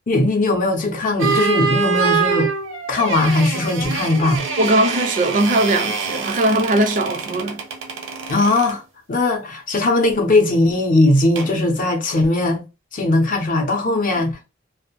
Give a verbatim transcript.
你你你有没有去看？就是你有没有去看完，还是说你只看一半？我刚开始，我刚看了两集，我看到他们还在小说呢。啊，那是他们那个背景音已经就是在前面就你能看出来，到后面